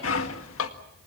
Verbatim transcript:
(no speech)